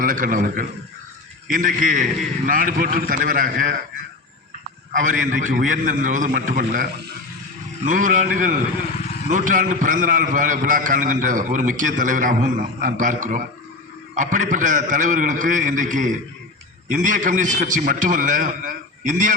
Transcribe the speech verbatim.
நல்லக்கண் அவர்கள் இன்றைக்கு நாடு போற்றும் தலைவராக அவர் இன்றைக்கு உயர்ந்திருந்தது மட்டுமல்ல, நூறு ஆண்டுகள் நூற்றாண்டு பிறந்த நாள் விழா காணுகின்ற ஒரு முக்கிய தலைவராகவும் நான் பார்க்கிறோம். அப்படிப்பட்ட தலைவர்களுக்கு இன்றைக்கு இந்திய கம்யூனிஸ்ட் கட்சி மட்டுமல்ல, இந்தியா